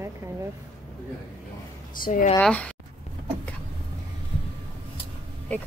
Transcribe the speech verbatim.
kind of. So yeah. Hey.